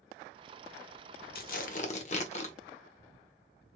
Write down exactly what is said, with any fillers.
(no speech)